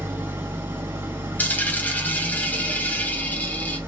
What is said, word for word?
(no speech)